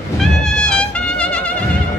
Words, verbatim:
(no speech)